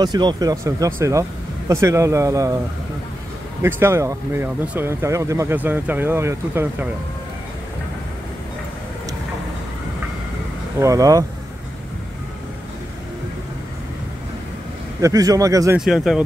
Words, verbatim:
Aussi dans le Trailer Center, c'est là. Ça c'est l'extérieur, mais euh, bien sûr il y a l'intérieur, des magasins à l'intérieur, il y a tout à l'intérieur. Voilà. Il y a plusieurs magasins ici à l'intérieur.